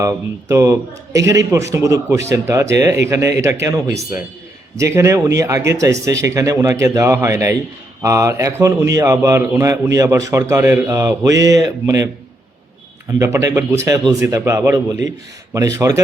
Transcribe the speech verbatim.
তো এখানেই প্রশ্নবোধক কোশ্চেনটা, যে এখানে এটা কেন হয়েছে, যেখানে উনি আগে চাইছে সেখানে ওনাকে দেওয়া হয় নাই, আর এখন উনি আবার ওনা উনি আবার সরকারের হয়ে, মানে আমি ব্যাপারটা একবার গুছায় বলছি, তারপর আবারও বলি, মানে সরকার